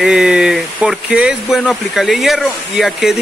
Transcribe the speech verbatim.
Eh, ¿Por qué es bueno aplicarle hierro y a qué